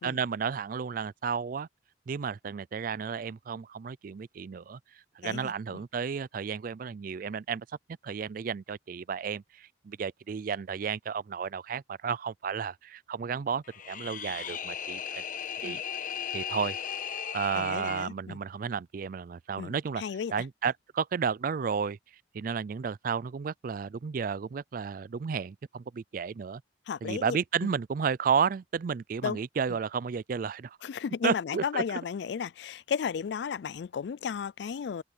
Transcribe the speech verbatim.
Cho Ừm. nên mình nói thẳng luôn là sau á, nếu mà lần này xảy ra nữa là em không không nói chuyện với chị nữa. Thật ra Vậy nó là hả? ảnh hưởng tới thời gian của em rất là nhiều, em nên em đã sắp xếp thời gian để dành cho chị và em. Bây giờ chị đi dành thời gian cho ông nội nào khác mà nó không phải là không có gắn bó tình cảm lâu dài được mà chị phải Ừm. chị thì thôi, Hiểu, ờ, hiểu, mình ừm. mình hông thể làm chị em lần lần sau nữa. Ừm, Nói chung là hay quá vậy đã ta! đã có cái đợt đó rồi, thì nên là những đợt sau nó cũng rất là đúng giờ, cũng rất là đúng hẹn chứ không có bị trễ nữa. Hợp Tại vì lý bả nha, biết tính ừm. mình cũng hơi khó đó, tính mình, kiểu, mà Đúng, nghỉ chơi ừm. rồi là không bao giờ chơi lại đâu. Nhưng mà bạn có bao giờ bạn nghĩ là cái thời điểm đó là bạn cũng cho cái người